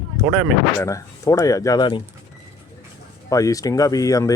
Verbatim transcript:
ਥੋੜ੍ਹਾ ਜਿਹਾ ਮਿਕਸ ਲੈਣਾ, ਥੋੜ੍ਹਾ ਜਿਹਾ, ਜ਼ਿਆਦਾ ਨਹੀਂ। ਭਾਜੀ ਸਟਿੰਗਾ ਪੀ ਜਾਂਦੇ